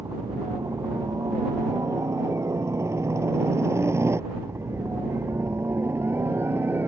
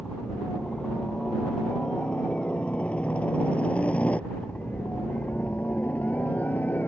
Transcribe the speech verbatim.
(no speech)